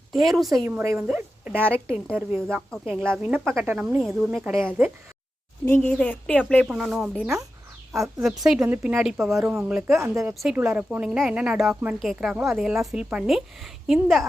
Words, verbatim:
தேர்வு செய்யும் முறை வந்து டைரக்ட் இன்டர்வியூ தான். ஓகேங்களா, விண்ணப்ப கட்டணம்னு எதுவுமே கிடையாது. நீங்கள் இதை எப்படி அப்ளை பண்ணணும் அப்படின்னா, வெப்சைட் வந்து பின்னாடி இப்போ வரும் உங்களுக்கு. அந்த வெப்சைட் உள்ளார போனீங்கன்னா என்னென்ன டாக்குமெண்ட் கேட்குறாங்களோ அதையெல்லாம் ஃபில் பண்ணி இந்த